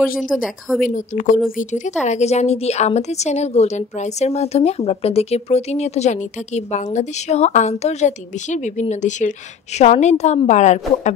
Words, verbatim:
পর্যন্ত দেখা হবে নতুন কোনো ভিডিওতে। তার আগে জানিয়ে দিই আমাদের চ্যানেল গোল্ডেন প্রাইসের মাধ্যমে আমরা আপনাদেরকে প্রতিনিয়ত জানিয়ে থাকি বাংলাদেশ সহ আন্তর্জাতিক বিশ্বের বিভিন্ন দেশের স্বর্ণের দাম বাড়ার